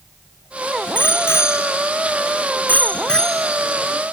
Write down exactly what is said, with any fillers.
(no speech)